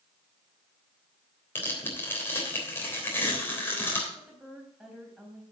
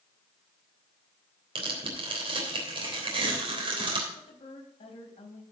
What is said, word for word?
The bird uttered almost